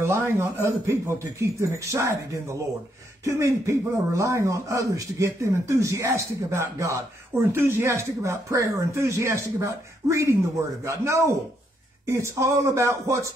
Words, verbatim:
relying on other people to keep them excited in the Lord. Too many people are relying on others to get them enthusiastic about God, or enthusiastic about prayer, or enthusiastic about reading the Word of God. No, it's all about what's